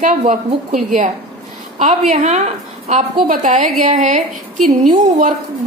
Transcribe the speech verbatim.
का वर्कबुक खुल गया। अब यहाँ आपको बताया गया है कि न्यू वर्क